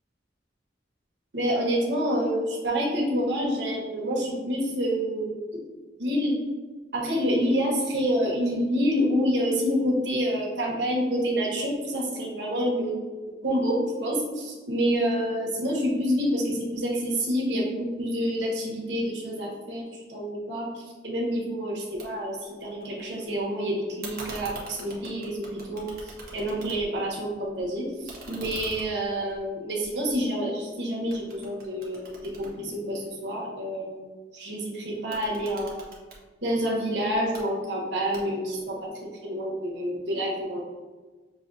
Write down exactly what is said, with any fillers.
Mais honnêtement, euh, je suis pareil que toi. J'aime, moi, je suis plus euh, ville. Après, le- l'idéal serait euh, une ville où il y a aussi le côté euh, campagne, côté nature. Ça serait vraiment le combo, je pense. Mais euh, sinon, je suis plus ville parce que c'est plus accessible. Il y a beaucoup plus de- d'activités, de choses à faire. Tu t'ennuies pas. Et même niveau, euh, je sais pas, euh, si t'arrive quelque chose, il y a, au moins, il y a des cliniques à proximité, des hôpitaux, et même pour les réparations, comme tu as dit. Mais, euh, mais sinon, si jamais, si jamais j'ai besoin de décompresser ou quoi que ce soit, euh, j'hésiterai pas à aller en dans un village ou en campagne qui soit pas très très loin de, de la ville, hein.